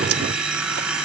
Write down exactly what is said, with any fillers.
(no speech)